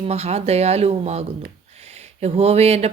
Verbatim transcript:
മഹാദയാലുവുമാകുന്നു. യഹോവേ, എൻ്റെ